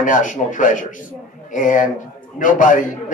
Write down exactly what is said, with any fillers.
national treasures, and nobody